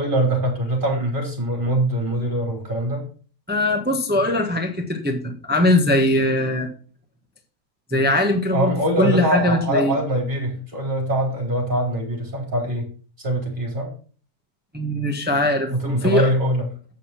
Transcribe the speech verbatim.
ايلر ده خدته اللي تعمل انفرس مود موديلر والكلام ده. آه بص، هو ايلر في حاجات كتير جدا، عامل زي آه، زي عالم كده اه برضه في ايلر ده كل حاجه بتاع عدد بتلاقيه. عدد نيبيري، مش ايلر ده بتاع اللي هو بتاع عدد نيبيري صح، بتاع الايه ثابت الايه صح، مش عارف، وفي متغير ايلر.